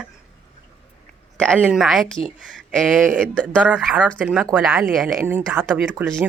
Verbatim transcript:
تقلل معاكي درجة حرارة المكوى العالية، لان انت حاطه بيور كولاجين